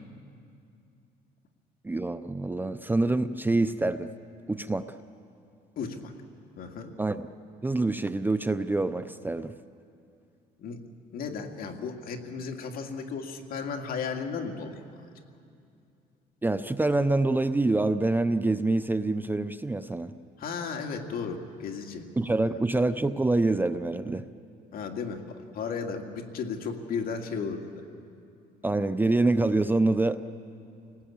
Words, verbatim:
Ya vallahi sanırım şeyi isterdim. Uçmak. Uçmak. Hı hı. Aynen. Hızlı bir şekilde uçabiliyor olmak isterdim. N- Neden? Yani bu hepimizin kafasındaki o Süperman hayalinden mi dolayı mı acaba? Yani Süpermen'den dolayı değil abi. Ben hani gezmeyi sevdiğimi söylemiştim ya sana. Ha evet doğru. Gezici. Uçarak uçarak çok kolay gezerdim herhalde. Ha değil mi? Pa- Paraya da bütçe de çok birden şey olurdu. Aynen. Geriye ne kalıyorsa onu da